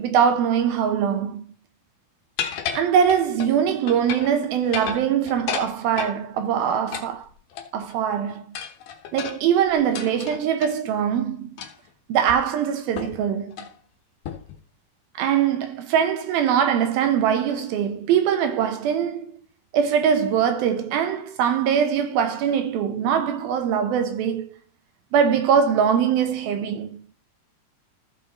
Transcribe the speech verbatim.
without knowing how long. And there is unique loneliness in loving from afar, abo- afar, afar. Like even when the relationship is strong, the absence is physical. And friends may not understand why you stay. People may question if it is worth it, and some days you question it too, not because love is weak, but because longing is heavy.